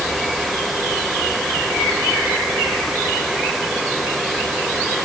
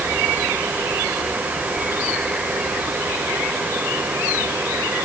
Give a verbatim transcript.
(no speech)